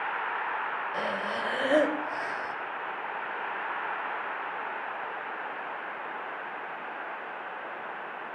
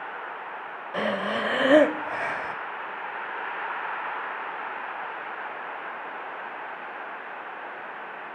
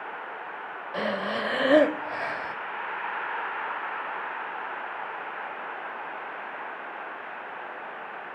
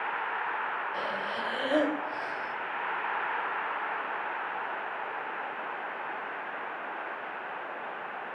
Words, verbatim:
(no speech)